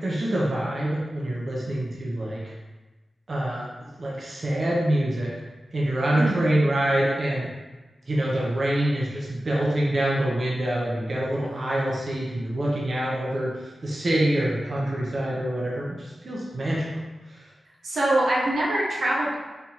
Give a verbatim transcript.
There's just a vibe when you're listening to, like, uh, like, sad music and you're on a Mhm. train ride and, you know, the rain is just belting down the window and you've got a little aisle seat and you're looking out over the city or the countryside or whatever. It just feels magical. So I've never traveled